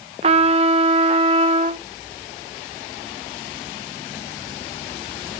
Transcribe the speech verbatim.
(no speech)